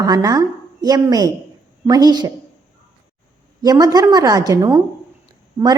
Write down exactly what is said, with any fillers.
ವಾಹನ ಎಮ್ಮೆ ಮಹಿಷ. ಯಮಧರ್ಮರಾಜನು ಮರ